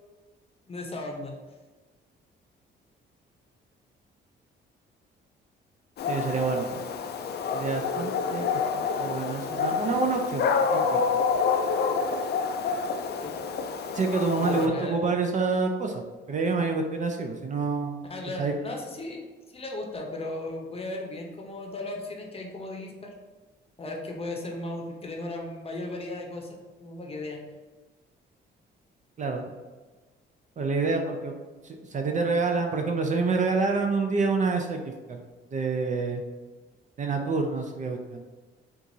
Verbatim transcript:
Ne sağında? Saya Sariwan. Lihat anak-anak sih. Cek itu mana lewat mobil sa cosa. Creo que me gusta así, si no. Ah, claro. No sé si, si le gusta, pero voy a ver bien como todas las opciones que hay como de gift card. A ver qué puede ser más útil, que tenga una mayor variedad de cosas, como para que vean. Claro. Pues la idea, porque si, si a ti te regalan, por ejemplo, si a mí me regalaron un día una de esas gift cards de, de Natur, no sé qué.